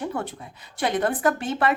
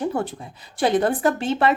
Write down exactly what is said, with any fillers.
हो चुका है। चलिए तो अब इसका बी पार्ट